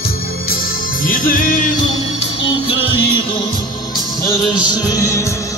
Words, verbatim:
Idejom u krajinom na rešenje